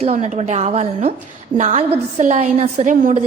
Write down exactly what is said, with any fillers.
లో ఉన్నటువంటి ఆవాలను నాలుగు దిశలా అయినా సరే మూడు